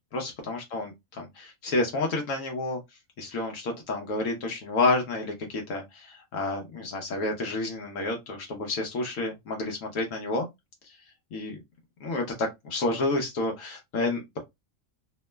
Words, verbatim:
Просто потому, что он там все смотрят на него. Если он что-то там говорит очень важно или какие-то, а, не знаю, советы жизненные дает, то чтобы все слушали, могли смотреть на него. И, ну, это так сложилось, то, наверно,